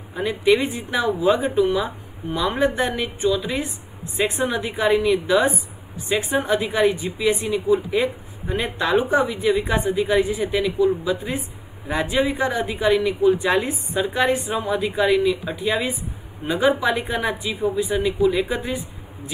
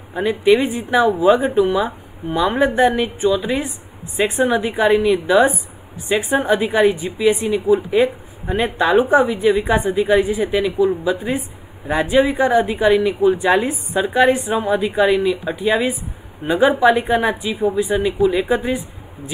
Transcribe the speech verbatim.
અને તેવી જ રીતના વર્ગ ટુ માં મામલતદારની ચોત્રીસ, સેક્શન અધિકારીની દસ, સેક્શન અધિકારી જીપીએસસી ની કુલ એક અને તાલુકા વિકાસ અધિકારી જે છે તેની કુલ બત્રીસ, રાજ્ય વિકાસ અધિકારીની કુલ ચાલીસ, સરકારી શ્રમ અધિકારીની અઠ્યાવીસ, નગરપાલિકાના ચીફ ઓફિસરની કુલ એકત્રીસ,